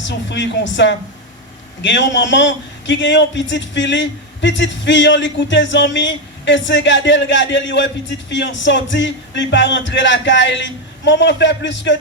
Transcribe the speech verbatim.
souffrir comme ça. Il y a une maman qui a une petite fille, petite fille, elle écoute ses amis, et c'est garder, regarder, les petites filles en sortie, les pas rentrer la caille. Maman fait plus que